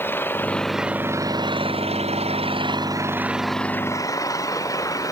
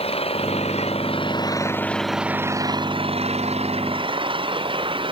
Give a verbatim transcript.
(no speech)